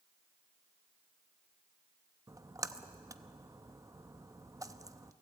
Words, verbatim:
(no speech)